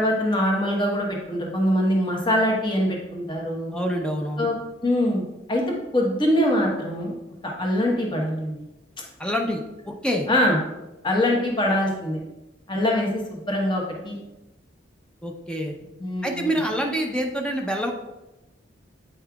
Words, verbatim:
తర్వాత నార్మల్‌గా గూడా పెట్టుకుంటారు. కొంతమంది మసాలా టీ అని పెట్టుకుంటారు. అవునండి. సో అవునవును. హ్మ్. అయితే పొద్దున్నే మాత్రం ఒక అల్లం టీ పడాలండి. అల్లం టీ. ఓకే. ఆ! అల్లం టీ పడాల్సిందే. అల్లం వేసి శుభ్రంగా ఒక టీ. ఓకే. అయితే మీరు హ్మ్. అల్లం టీ దేనితోటండి బెల్లం